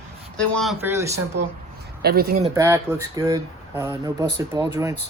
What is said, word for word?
Play one, fairly simple. Everything in the back looks good. Uh, no busted ball joints.